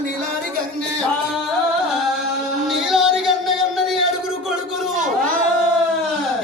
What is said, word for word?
నీలారి గంగే నీలారి గంగ అన్నది ఏడుగురు కొడుకులు